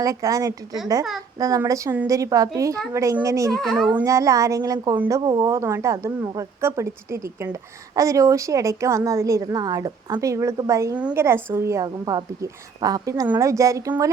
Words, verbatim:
അലക്കാനിട്ടിട്ടുണ്ട്. ഇതാ നമ്മുടെ സുന്ദരി പാപ്പി ഇവിടെ ഇങ്ങനെ ഇരിക്കുന്നുണ്ട്. ഊഞ്ഞാലിൽ ആരെങ്കിലും കൊണ്ടുപോകുമോ എന്ന് പറഞ്ഞിട്ട് അതും മുറക്കെ പിടിച്ചിട്ടിരിക്കുന്നുണ്ട്. അത് രോഷി ഇടയ്ക്ക് വന്ന് അതിലിരുന്ന് ആടും. അപ്പോൾ ഇവൾക്ക് ഭയങ്കര അസൂയാകും പാപ്പിക്ക്. പാപ്പി നിങ്ങൾ വിചാരിക്കും പോലെ